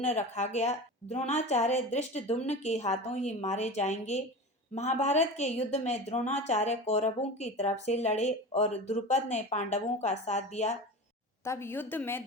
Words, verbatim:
रखा गया। द्रोणाचार्य धृष्टद्युम्न के हाथों ही मारे जाएंगे। महाभारत के युद्ध में द्रोणाचार्य कौरवों की तरफ से लड़े और द्रुपद ने पांडवों का साथ दिया। तब युद्ध में